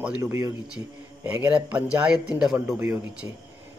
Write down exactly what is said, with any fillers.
അതിലുപയോഗിച്ച് മേഖല പഞ്ചായത്തിൻ്റെ ഫണ്ട് ഉപയോഗിച്ച്